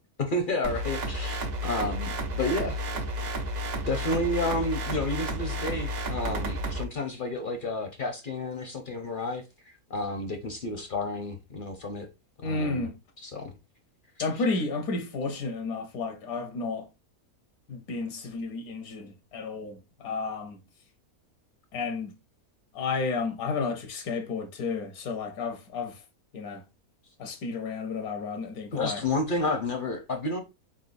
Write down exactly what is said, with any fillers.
Yeah, right. Um, but yeah, definitely. Um, you know, even to this day, um, sometimes if I get like a CAT scan or something of my eye, um, they can see the scarring, you know, from it. Um, mm. So, I'm pretty, I'm pretty fortunate enough. Like, I've not been severely injured at all. Um, and I, um, I have an electric skateboard too. So like, I've, I've, you know, I speed around whenever I run that thing. That's quite. One thing I've never. I've been on